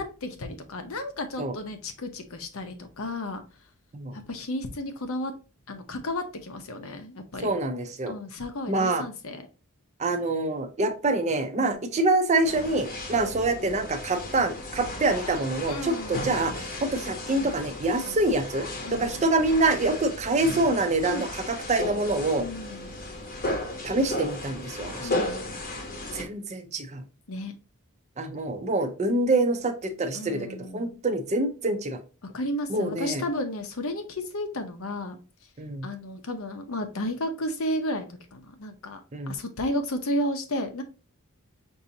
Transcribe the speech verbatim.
ってきたりとか、なんかちょっとね、チクチクしたりとか、やっぱ品質にこだわっ、あの、関わってきますよね、やっぱり。そうなんですよ。うん、すごい大まあ賛成。あのやっぱりね、まあ一番最初に、まあそうやってなんか買った、買ってはみたものの、ちょっとじゃあ、ほんとひゃく均とかね、安いやつとか、人がみんなよく買えそうな値段の価格帯のものを試してみたんですよ、私。全然違う。ね。あ、もう、もう、雲泥の差って言ったら失礼だけど、本当に全然違う。わかります。もう私多ね、分ね、それに気づいたのが、うん、あの、多分、まあ大学生ぐらいの時かな。なんか、うあ、ん、そ、大学卒業して、な